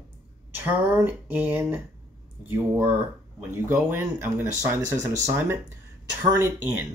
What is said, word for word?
turn in your, when you go in, I'm going to assign this as an assignment, turn it in.